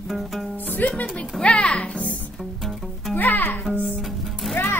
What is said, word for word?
Swim in the grass. Grass. Grass.